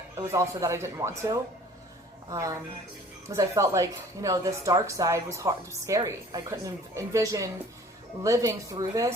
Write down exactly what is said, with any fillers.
it was also that I didn't want to. Um, because I felt like, you know, this dark side was hard, scary. I couldn't envision living through this